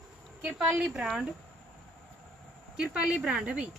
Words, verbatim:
Kripali brand, Kripali brand है भाई।